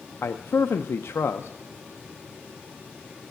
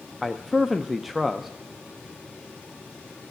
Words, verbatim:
I fervently trust